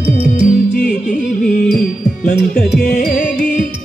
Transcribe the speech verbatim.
లంకకేగి